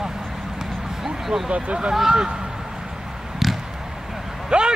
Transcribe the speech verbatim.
Kurwa, coś na mnie siedzi. Daj!